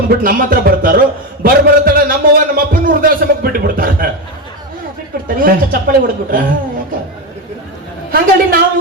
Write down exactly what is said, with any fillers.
ಬಿಟ್ಟು ನಮ್ಮ ಹತ್ರ ಬರ್ತಾರೋ ಬರ್ ಬರುತ್ತಲ್ಲ ನಮ್ಮವ್ವ ನಮ್ಮ ಅಪ್ಪನ ವೃದ್ಧಾಶ್ರಮಕ್ಕೆ ಬಿಟ್ಟು ಬಿಡ್ತಾರೆ ಬಿಟ್ಬಿಡ್ತಾರೆ ಚಪ್ಪಳಿ ಹೊಡೆದ್ಬಿಟ್ರೆ ಹಂಗಲ್ಲಿ ನಾವು